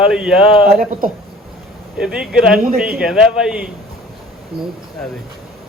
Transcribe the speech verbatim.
ਵਾਲੀ ਆ ਆ ਜਾ ਪੁੱਤ ਇਹਦੀ ਗਾਰੰਟੀ ਕਹਿੰਦਾ ਭਾਈ ਆ ਦੇ